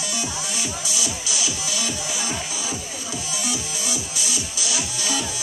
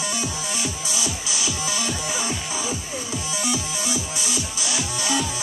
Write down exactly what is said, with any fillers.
(no speech)